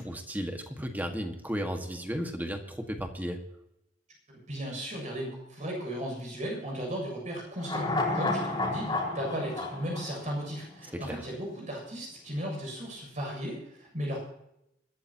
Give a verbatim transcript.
ou style, est-ce qu'on peut garder une cohérence visuelle ou ça devient trop éparpillé? Tu peux bien sûr garder une co- vraie cohérence visuelle en gardant des repères constants, comme je te l'ai dit, ta palette ou même certains motifs. C'est En fait, il y clair. a beaucoup d'artistes qui mélangent des sources variées, mais leur